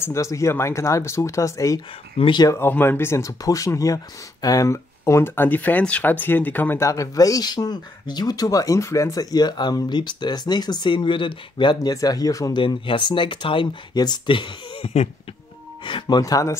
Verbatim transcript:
dass du hier meinen Kanal besucht hast, ey, mich ja auch mal ein bisschen zu pushen hier. Ähm, und an die Fans, schreibt hier in die Kommentare, welchen YouTuber, Influencer ihr am liebsten als nächstes sehen würdet. Wir hatten jetzt ja hier schon den Herr Snacktime, jetzt den Montana